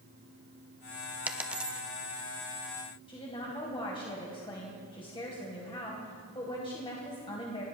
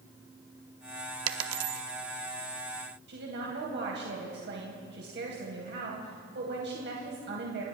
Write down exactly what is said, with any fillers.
She did not know why, she had explained. She scarcely knew how, but when she met his unembarrassed